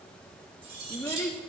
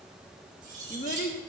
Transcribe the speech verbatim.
You ready?